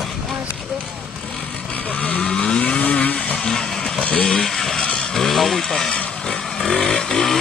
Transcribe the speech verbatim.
Ah, oui, pas.